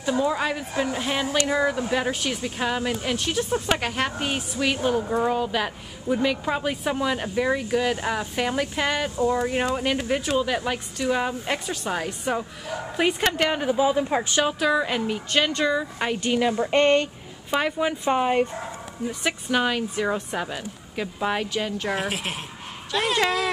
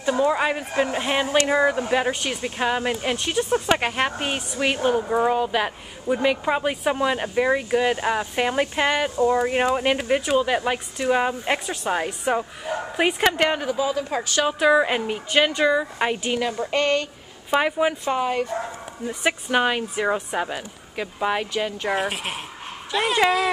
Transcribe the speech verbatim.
The more Ivan's been handling her, the better she's become, and, and she just looks like a happy, sweet little girl that would make probably someone a very good uh, family pet, or, you know, an individual that likes to um, exercise. So please come down to the Baldwin Park Shelter and meet Ginger, I D number A five one five, six nine zero seven. Goodbye, Ginger. Ginger!